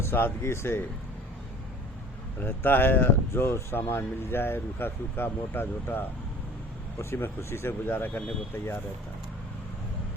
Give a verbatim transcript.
सादगी से रहता है। जो सामान मिल जाए रूखा सूखा मोटा झोटा उसी में खुशी से गुजारा करने को तैयार रहता है।